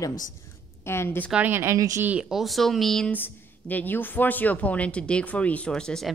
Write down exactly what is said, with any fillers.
items. And discarding an energy also means that you force your opponent to dig for resources and